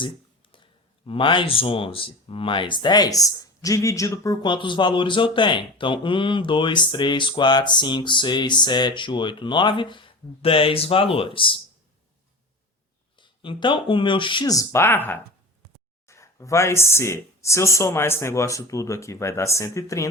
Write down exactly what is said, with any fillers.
mais onze mais dez, dividido por quantos valores eu tenho? Então, um, dois, três, quatro, cinco, seis, sete, oito, nove, dez valores. Então, o meu x barra vai ser, se eu somar esse negócio tudo aqui, vai dar cento e trinta.